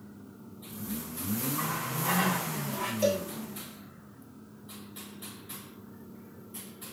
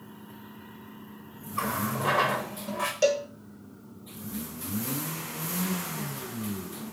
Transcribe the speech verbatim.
(no speech)